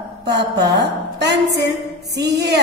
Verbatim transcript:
Papa, pencil. C A